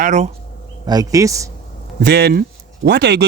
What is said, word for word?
arrow like this. Then what are you going